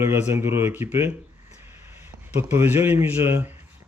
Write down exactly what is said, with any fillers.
kolega z Enduro ekipy, podpowiedzieli mi, że